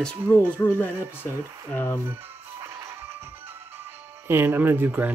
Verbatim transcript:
This Rules Roulette episode. Um, and I'm going to do grind.